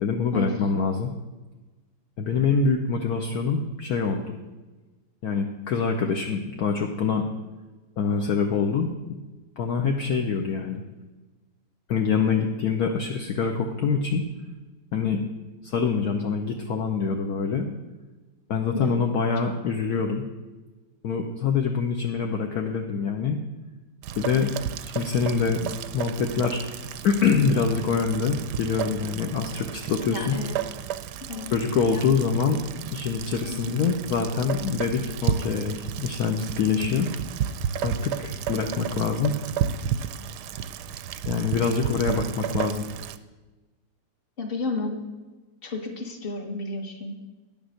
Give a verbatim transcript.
Dedim bunu bırakmam lazım. Benim en büyük motivasyonum şey oldu. Yani kız arkadaşım daha çok buna e, sebep oldu. Bana hep şey diyordu yani. Hani yanına gittiğimde aşırı sigara koktuğum için hani sarılmayacağım sana git falan diyordu böyle. Ben zaten ona bayağı üzülüyordum. Bunu sadece bunun için bile bırakabilirdim yani. Bir de şimdi senin de muhabbetler birazcık o yönde. Biliyorum yani az çok çıtlatıyorsun. Çocuk olduğu zaman işin içerisinde zaten dedik okey işler ciddileşiyor. Artık bırakmak lazım. Yani birazcık oraya bakmak lazım. Ya biliyorum, çocuk istiyorum biliyorsun.